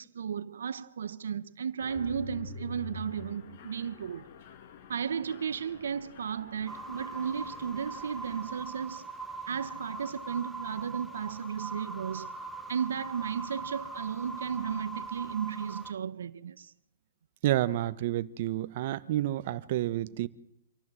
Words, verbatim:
explore, ask questions, and try new things even without even being told. Higher education can spark that, but only if students see themselves as, as participants rather than passive receivers, and that mindset shift alone can dramatically increase job readiness. Yeah, I'm agree with you. And you know, after everything